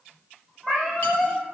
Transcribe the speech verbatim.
(no speech)